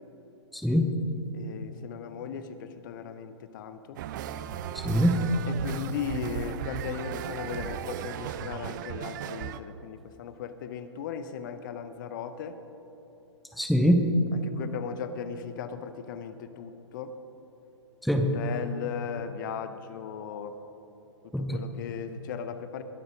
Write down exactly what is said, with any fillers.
Sì. E insieme a mia moglie ci è piaciuta veramente tanto. Sì. E quindi abbiamo intenzione di andare a visitare anche l'altra isole, quindi quest'anno Fuerteventura insieme anche a Lanzarote. Sì. Anche qui abbiamo già pianificato praticamente tutto. Sì. Hotel, viaggio, tutto okay. quello che c'era da preparare.